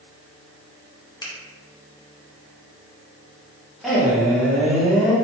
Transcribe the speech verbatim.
And